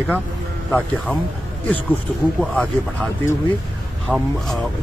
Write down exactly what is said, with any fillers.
ताकि हम इस गुफ्तगू को आगे बढ़ाते हुए हम